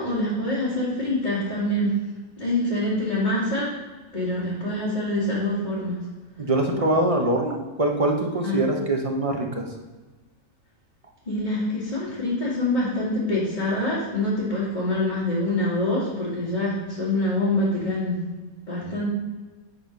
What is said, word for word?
O las podés hacer fritas también. Es diferente la masa, pero las podés hacer de esas dos formas. Yo las he probado al horno. ¿Cuál, cuál tú consideras ah. que son más ricas? Y las que son fritas son bastante pesadas. No te puedes comer más de una o dos porque ya son una bomba y te caen bastante